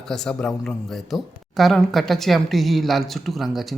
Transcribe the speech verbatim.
कसा ब्राऊन रंग येतो, कारण कटाची आमटी ही लाल चुटूक रंगाची